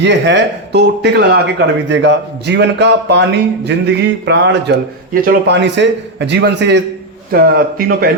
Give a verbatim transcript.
ये है तो टिक लगा के कर भी देगा। जीवन का पानी, जिंदगी, प्राण, जल। ये चलो पानी से, जीवन से ये तीनों पहलू